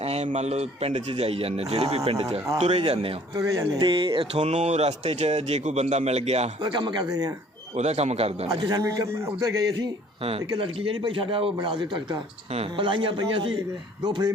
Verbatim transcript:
ਐ ਮੰਨ ਲਓ ਪਿੰਡ 'ਚ ਜਾਈ ਜਾਂਦੇ ਜਿਹੜੇ ਵੀ ਪਿੰਡ 'ਚ ਤੁਰੇ ਜਾਂਦੇ ਹੋ ਤੇ ਤੁਹਾਨੂੰ ਰਸਤੇ 'ਚ ਜੇ ਕੋਈ ਬੰਦਾ ਮਿਲ ਗਿਆ ਉਹ ਕੰਮ ਕਰਦੇ ਨੇ ਉਹਦਾ ਕੰਮ ਕਰਦਾ। ਅੱਜ ਸਾਨੂੰ ਇੱਕ ਉੱਧਰ ਗਏ ਸੀ ਇੱਕ ਲੜਕੀ ਜਿਹੜੀ ਭਾਈ ਸਾਡਾ ਉਹ ਬਣਾ ਦਿਓ ਤਖਤਾ ਪਲਾਈਆਂ ਪਈਆਂ ਸੀ ਦੋ ਫਰੇਮ